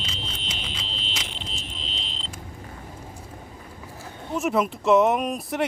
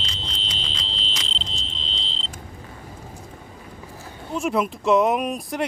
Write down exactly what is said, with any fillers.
소주 병뚜껑 쓰레기